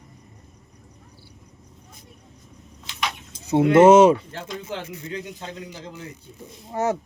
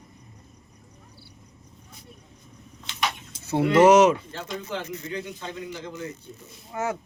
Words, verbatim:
সুন্দর। যা করবি কর, ভিডিও একদম ছাড়বেন নাকি বলে দিচ্ছি।